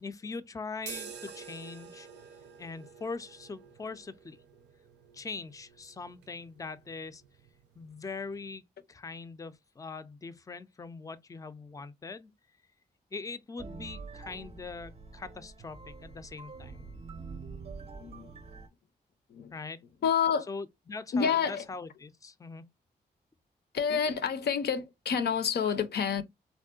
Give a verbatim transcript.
If you try to change and force forcibly change something that is very kind of uh, different from what you have wanted, it, it would be kind of catastrophic at the same time, right? Well, So that's how that's yeah, how it is. Mhm. it I think it can also depend